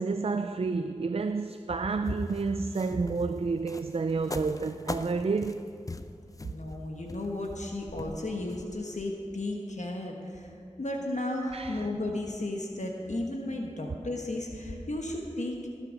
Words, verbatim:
Messages are free. Even spam emails send more greetings than your girlfriend ever did. No, you know what? She also used to say take care. But now nobody says that. Even my doctor says you should take